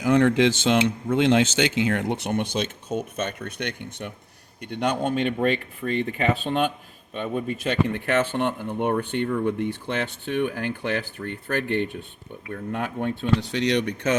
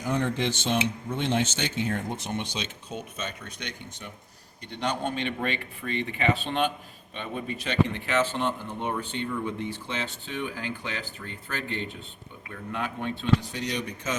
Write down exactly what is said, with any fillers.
The owner did some really nice staking here. It looks almost like Colt factory staking. So he did not want me to break free the castle nut, but I would be checking the castle nut and the lower receiver with these class two and class three thread gauges. But we're not going to in this video because